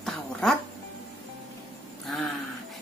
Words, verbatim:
Taurat. Nah,